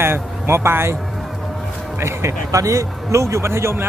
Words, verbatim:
ม.ปลายตอนนี้ลูกอยู่มัธยมแล้ว